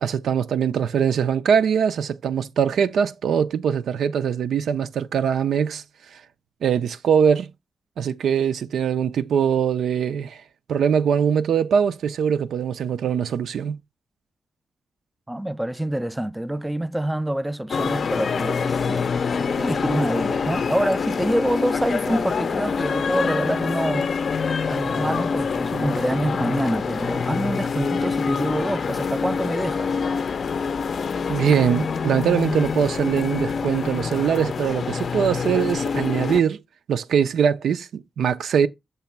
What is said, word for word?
Aceptamos también transferencias bancarias, aceptamos tarjetas, todo tipo de tarjetas, desde Visa, Mastercard, Amex, eh, Discover. Así que si tiene algún tipo de problema con algún método de pago, estoy seguro que podemos encontrar una solución. Ah, me parece interesante. Creo que ahí me estás dando varias opciones para poder elegir una de ellas, ¿no? Ahora, si te llevo dos iPhones, porque creo que te puedo regalar uno a mi hermano porque su cumpleaños mañana, pero hazme un descuento si te llevo dos, pues ¿hasta cuánto me dejas? Bien, lamentablemente no puedo hacerle un descuento en los celulares, pero lo que sí puedo hacer es añadir los case gratis MagSafe